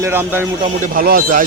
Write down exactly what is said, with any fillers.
আমদানি মোটামুটি ভালো আছে।